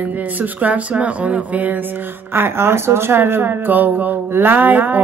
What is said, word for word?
And then subscribe to my OnlyFans. I also try to go live on